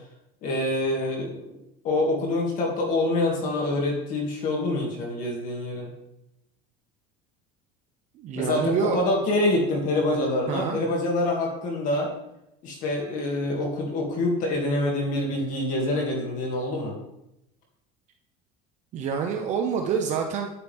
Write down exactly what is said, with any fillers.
Ee, O okuduğun kitapta olmayan sana öğrettiği bir şey oldu mu hiç hani gezdiğin yerin? Mesela Yani atıyorum yok. Kapadokya'ya gittim peri bacalarına. Peri Aha. bacaları hakkında işte e, oku, okuyup da edinemediğin bir bilgiyi gezerek edindiğin oldu mu? Yani olmadı. Zaten